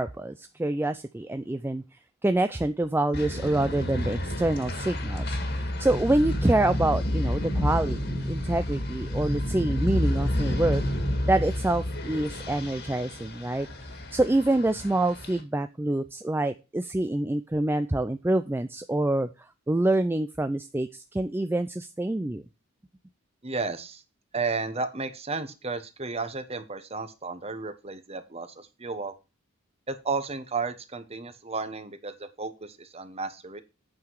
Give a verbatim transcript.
purpose, curiosity, and even connection to values rather than the external signals. So when you care about, you know, the quality, integrity, or let's say meaning of your work, that itself is energizing, right? So even the small feedback loops like seeing incremental improvements or learning from mistakes can even sustain you. Yes, and that makes sense because curiosity and personal standard replace the applause as fuel. It also encourages continuous learning because the focus is on mastery.